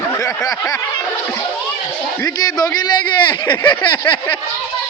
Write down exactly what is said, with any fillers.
विकी दोघी ले गे